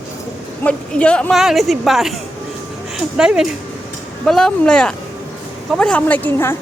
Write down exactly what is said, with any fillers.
มันเยอะมากเลยสิบบาทได้เป็นเบลิ่มเลยอ่ะเขาไปทำอะไรกินคะ